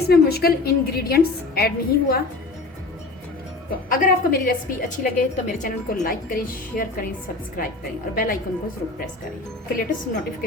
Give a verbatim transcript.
इसमें मुश्किल ingredients add नहीं हुआ। तो अगर आपको मेरी रेसिपी अच्छी लगे तो मेरे चैनल को लाइक करें, शेयर करें, सब्सक्राइब करें और बेल आइकन को जरूर प्रेस करें। Latest notification